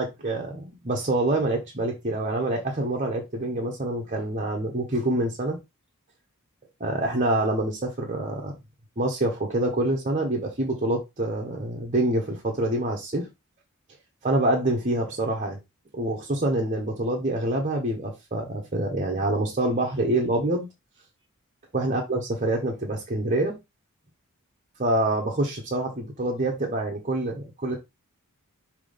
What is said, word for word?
بس والله ما لعبتش بقالي كتير قوي. انا ما لعب- اخر مره لعبت بينج مثلا كان ممكن يكون من سنه. آه، احنا لما بنسافر آه، مصيف وكده كل سنه بيبقى فيه بطولات آه، بينج في الفتره دي مع الصيف. فانا بقدم فيها بصراحه يعني. وخصوصا ان البطولات دي اغلبها بيبقى في, في يعني على مستوى البحر ايه الابيض. واحنا اغلب سفرياتنا بتبقى اسكندريه. فبخش بصراحه في البطولات دي بتبقى يعني كل كل